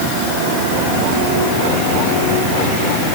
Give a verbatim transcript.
(no speech)